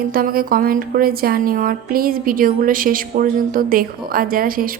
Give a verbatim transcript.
কিন্তু আমাকে কমেন্ট করে জানিও। আর প্লিজ ভিডিওগুলো শেষ পর্যন্ত দেখো, আর যারা শেষ